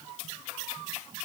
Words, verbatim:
(no speech)